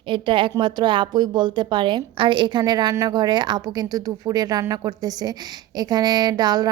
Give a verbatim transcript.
এটা একমাত্র আপুই বলতে পারে। আর এখানে রান্নাঘরে আপু কিন্তু দুপুরে রান্না করতেছে। এখানে ডাল